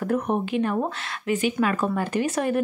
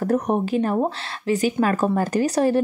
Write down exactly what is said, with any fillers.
ಹೋಗಿ ನಾವು visit ಮಾಡ್ಕೊಂಬರ್ತೀವಿ. So ಇದು